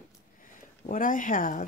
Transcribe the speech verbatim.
what I have